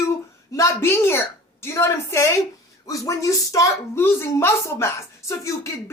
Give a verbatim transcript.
you not being here. Do you know what I'm saying? It was when you start losing muscle mass. So if you could